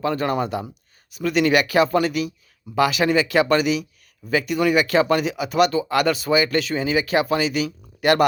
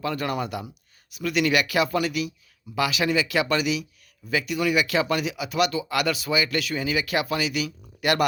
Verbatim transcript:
આપવાનું જણાવવામાં હતા. સ્મૃતિની વ્યાખ્યા આપવાની હતી, ભાષાની વ્યાખ્યા આપવાની હતી, વ્યક્તિત્વની વ્યાખ્યા આપવાની હતી, અથવા તો આદર્શ વય એટલે શું એની વ્યાખ્યા આપવાની હતી. ત્યારબાદ